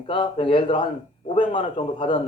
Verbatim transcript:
그러니까 예를 들어 한 오백만 원 정도 받았는데